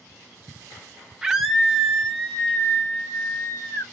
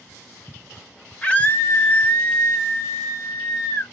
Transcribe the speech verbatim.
(no speech)